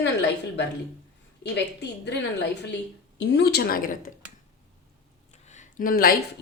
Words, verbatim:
ನನ್ನ ಲೈಫಲ್ಲಿ ಬರಲಿ, ಈ ವ್ಯಕ್ತಿ ಇದ್ದರೆ ನನ್ನ ಲೈಫಲ್ಲಿ ಇನ್ನೂ ಚೆನ್ನಾಗಿರುತ್ತೆ, ನನ್ನ ಲೈಫ್